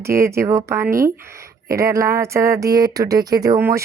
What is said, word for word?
দিয়ে দিব পানি, এটা নাড়াচাড়া দিয়ে একটু ঢেকে দেবো।